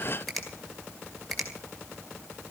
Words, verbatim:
(no speech)